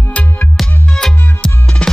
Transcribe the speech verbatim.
(no speech)